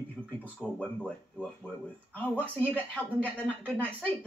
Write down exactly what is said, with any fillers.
Even people score at Wembley who I've worked with. Oh, what? So you get help them get their good night's sleep?